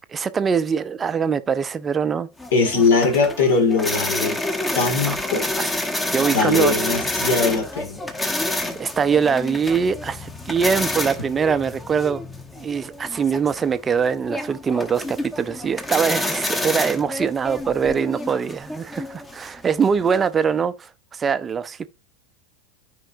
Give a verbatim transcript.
Esa también es bien larga, me parece, pero no. Es larga, pero lo vale tanto. Yo vi cuando Vale demasiado la pena. esta yo la vi hace tiempo, la primera, me recuerdo. Y así mismo se me quedó en los últimos dos capítulos. Y yo estaba era emocionado por ver y no podía. Es muy buena, pero no. O sea, los hip